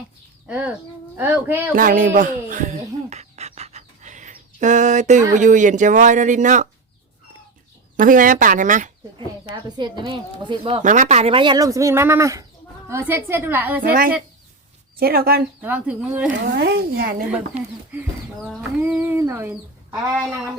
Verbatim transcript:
เออเออโอเคโอเคนั่งนี่บ่เออตื่นบ่อยู่เย็นจะว้อยแล้วดินเนาะมาพี่แม่ป่านให้มาถือแค่ซะไปเสร็จได้มั้ยบ่เสร็จบ่มามาป่านให้มายันลมสมินมามามาเออเสร็จเสร็จดูล่ะเออเสร็จเสร็จเสร็จเอาก่อนระวังถึงมือเลยโอ้ยอย่าในเบิ่งเอ้ยหน่อยไปนั่ง